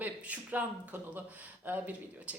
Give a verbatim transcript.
ve şükran konulu bir video çekeceğim.